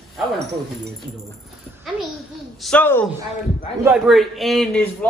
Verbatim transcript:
I want to post it, you know. I mean, so, we about to end this vlog.